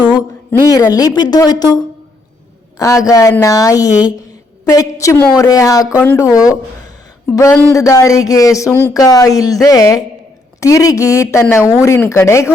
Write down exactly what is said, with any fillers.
ನೀರಲ್ಲಿ ಬಿದ್ದೋಯ್ತು. ಆಗ ನಾಯಿ ಪೆಚ್ಚು ಮೋರೆ ಹಾಕೊಂಡು ಬಂದ ದಾರಿಗೆ ಸುಂಕ ಇಲ್ಲದೆ ತಿರುಗಿ ತನ್ನ ಊರಿನ ಕಡೆಗೆ